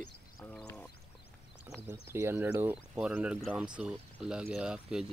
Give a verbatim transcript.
three hundred four hundred grams అలాగే half KG